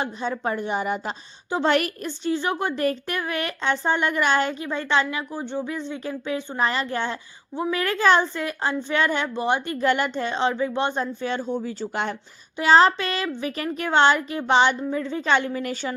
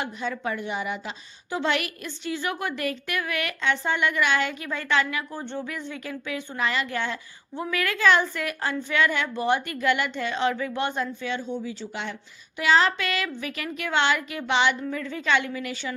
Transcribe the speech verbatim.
घर पड़ जा रहा था। तो भाई इस चीज़ों को देखते हुए ऐसा लग रहा है कि भाई तान्या को जो भी इस वीकेंड पे सुनाया गया है वो मेरे ख्याल से अनफेयर है, बहुत ही गलत है और बिग बॉस अनफेयर हो भी चुका है। तो यहाँ पे वीकेंड के वार के बाद मिड वीक एलिमिनेशन